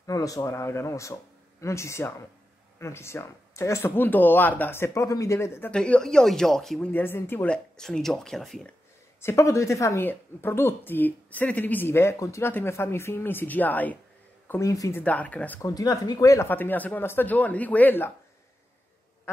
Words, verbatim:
Non lo so, raga, non lo so. Non ci siamo. Non ci siamo. Cioè, a questo punto, guarda, se proprio mi deve... Tanto io, io ho i giochi, quindi Resident Evil è... sono i giochi alla fine. Se proprio dovete farmi prodotti, serie televisive, continuatemi a farmi film in C G I, come Infinite Darkness. Continuatemi quella, fatemi la seconda stagione di quella.